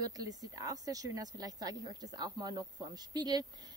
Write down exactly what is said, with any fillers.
Gürtel, das sieht auch sehr schön aus. Vielleicht zeige ich euch das auch mal noch vor dem Spiegel.